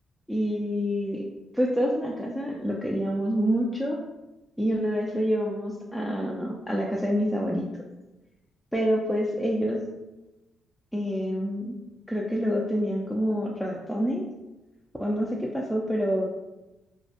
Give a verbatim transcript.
Y pues todos en la casa lo queríamos mucho y una vez lo llevamos a, a la casa de mis abuelitos, pero pues ellos em, creo que luego tenían como ratones o no sé qué pasó, pero